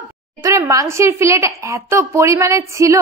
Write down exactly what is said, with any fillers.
ভেতরে মাংসের ফিলেটা এত পরিমাণে ছিল